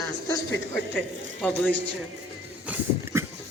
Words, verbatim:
Тож підходьте поближче.